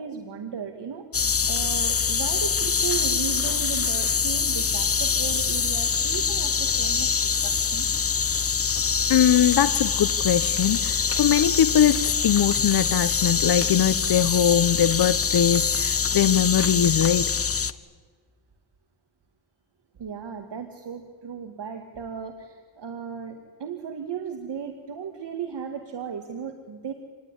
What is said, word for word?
always wondered, you know, uh, why do people rebuild in the same disaster-prone areas even after so much destruction? Mm, that's a good question. For many people, it's emotional attachment, like, you know, it's their home, their birthplace, their memories, right? Yeah, that's so true. But uh, uh, and for years they don't really have a choice. You know, they